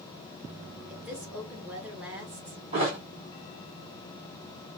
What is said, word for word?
If this open weather lasts,